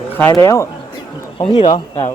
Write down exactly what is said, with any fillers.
ขายแล้วของพี่เหรอครับ